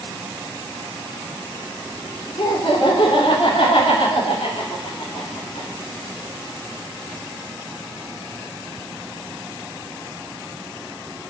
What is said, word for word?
(no speech)